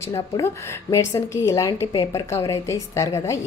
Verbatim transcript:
వచ్చినప్పుడు మెడిసిన్కి ఇలాంటి paper cover అయితే ఇస్తారు కదా,